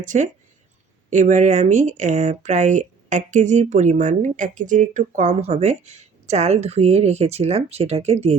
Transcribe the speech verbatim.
আছে। এবারে আমি প্রায় এক কেজির পরিমাণ, এক কেজির একটু কম হবে চাল ধুয়ে রেখেছিলাম, সেটাকে দিয়ে